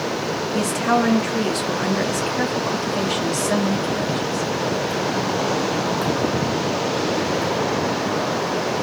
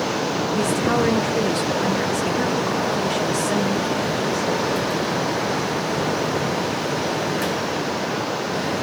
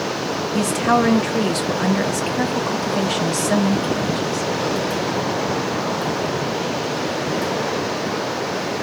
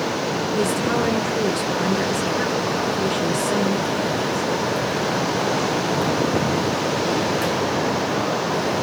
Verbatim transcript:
These towering trees were under its careful cultivation so many kilometers.